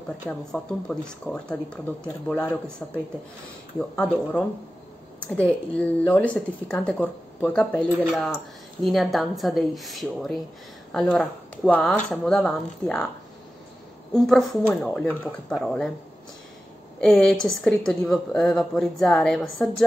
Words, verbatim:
perché avevo fatto un po' di scorta di prodotti Herbolarioo che sapete io adoro, ed è l'olio settificante corpo e capelli della linea Danza dei Fiori. Allora qua siamo davanti a un profumo in olio, in poche parole, e c'è scritto di vaporizzare e massaggiare